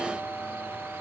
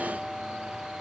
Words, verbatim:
(no speech)